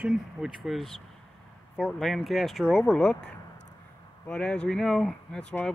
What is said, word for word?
which was Fort Lancaster Overlook. But as we know, that's why